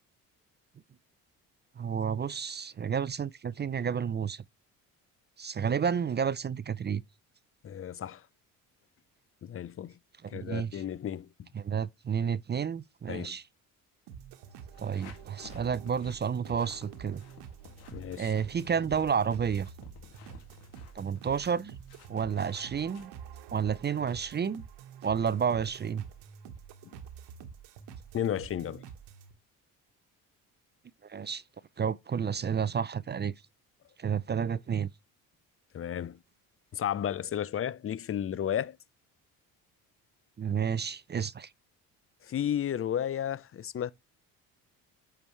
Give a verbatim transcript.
هو بص، يا جبل سانت كاترين يا جبل موسى، بس غالبا جبل سانت كاترين. آه صح، زي الفل. كده اتنين ماشي. اتنين. كده اتنين اتنين ايوه. ماشي. طيب هسألك برضه سؤال متوسط كده. ماشي. آه في كام دولة عربية؟ تمنتاشر ولا عشرين ولا اتنين وعشرين ولا اربعة وعشرين؟ اتنين وعشرين دولة. ماشي، طب جاوب كل الأسئلة صح تقريبا. كده تلاتة اتنين. تمام. نصعب بقى الأسئلة شوية ليك في الروايات. ماشي اسأل. في رواية اسمها